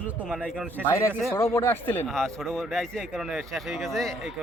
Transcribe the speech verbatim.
তো মানে এই কারণে শেষ হয়ে গেছে। ছোট বোর্ডে আসছিলেন? হ্যাঁ ছোট বোর্ডে আইছি, এই কারণে শেষ হয়ে গেছে। এই